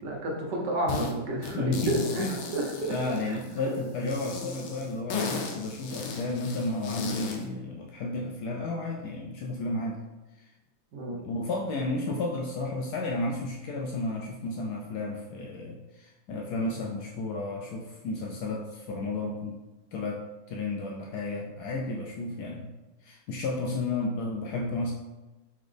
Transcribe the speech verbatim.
لا كانت طفولتي أعمق من كده يعني في بداية الكارير أصلا بقى اللي هو كنت بشوف أفلام مثلا أو عادي بحب الأفلام أو عادي يعني بشوف أفلام عادي مم. وبفضل يعني مش بفضل الصراحة بس عادي يعني ما عنديش مشكلة بس أنا أشوف مثلا أفلام في أفلام مثلا مشهورة أشوف مسلسلات في رمضان طلعت ترند ولا حاجة عادي بشوف يعني مش شرط مثلا إن أنا ب- بحب مثلا